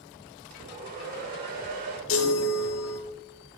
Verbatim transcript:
(no speech)